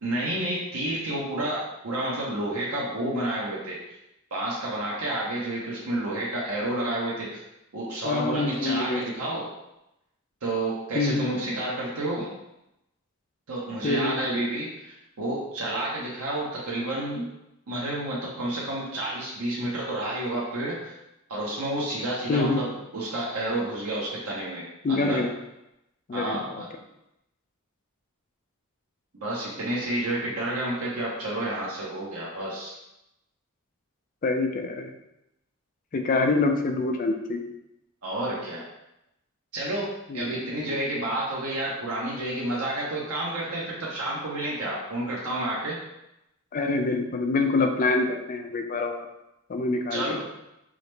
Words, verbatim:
नहीं नहीं, तीर थी वो पूरा। पूरा मतलब लोहे का बो बनाए हुए थे, बांस का बना के, आगे जो है कि उसमें लोहे का एरो लगाए हुए थे। वो सौरभ बोला हाँ कि समझ चला के गया। दिखाओ, तो हम्म कैसे तुम हम्म। लोग शिकार करते हो। तो मुझे याद हम्म है अभी भी, वो चला के दिखाया। वो तकरीबन मरे मतलब कम से कम चालीस बीस मीटर तो रहा ही होगा पेड़, और उसमें वो सीधा सीधा हम्म मतलब उसका एरो घुस गया उसके तने में हम्म। गड़ अंदर। गया। अरे हाँ, बाप रे। बस इतने से ही जो है कि डर गए, हम कहे कि अब चलो यहाँ से, हो गया बस। सही कह रहे हैं। शिकारी लोग से दूर रहना चाहिए। और क्या। चलो, अब हम्म। इतनी जो है कि बात हो गई यार, पुरानी जो है कि मजाक है, तो एक काम करते हैं फिर, तब शाम को मिलें क्या, फोन करता हूँ मैं आके। अरे बिल्कुल बिल्कुल, अब प्लान करते हैं अब एक बार और समय निकाल के। चलो